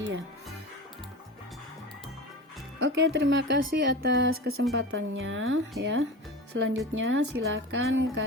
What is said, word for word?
Iya. Oke, terima kasih atas kesempatannya ya. Selanjutnya silakan